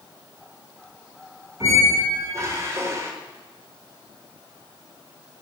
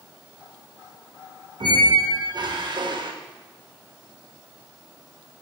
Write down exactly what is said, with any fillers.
(no speech)